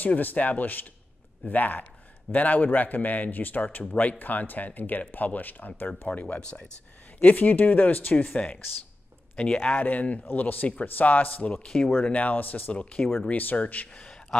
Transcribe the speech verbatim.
you've established that, then I would recommend you start to write content and get it published on third-party websites. If you do those two things, and you add in a little secret sauce, a little keyword analysis, a little keyword research,